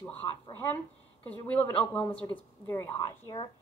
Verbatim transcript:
too hot for him, because we live in Oklahoma, so it gets very hot here.